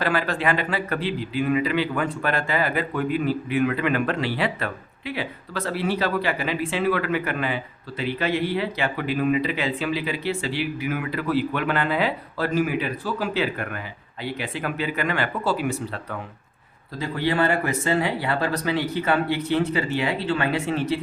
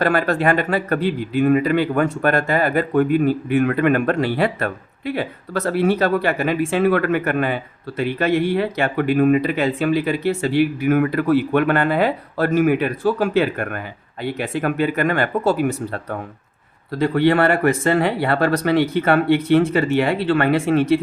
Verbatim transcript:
पर हमारे पास ध्यान रखना कभी भी डिनोमिनेटर में एक वन छुपा रहता है अगर कोई भी डिनोमिनेटर में नंबर नहीं है तब, ठीक है। तो बस अब इन्हीं का आपको क्या करना है, डिसेंडिंग ऑर्डर में करना है। तो तरीका यही है कि आपको डिनोमिनेटर का एलसीएम लेकर के सभी डिनोमिनेटर को इक्वल बनाना है और न्यूमरेटर को कंपेयर करना है। आइए कैसे कंपेयर करना है मैं आपको कॉपी में समझाता हूँ। तो देखो ये हमारा क्वेश्चन है, यहाँ पर बस मैंने एक ही काम एक चेंज कर दिया है कि जो माइनस से नीचे थी